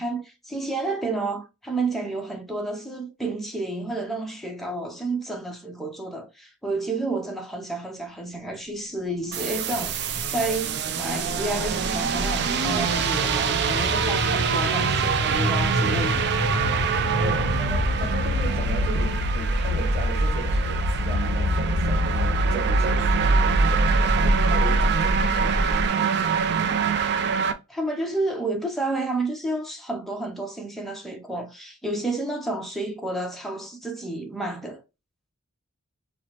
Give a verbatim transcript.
看新西兰那边哦，他们讲有很多的是冰淇淋或者那种雪糕哦，像真的水果做的。我有机会我真的很想很想很想要去试一试，诶，这种在马来西亚就很少看到那种超级有名，可能就放很多那种巧克力啊之类的。他们就是我也不知道诶，他们就是用很多很多新鲜的水果，有些是那种水果的超市自己卖的。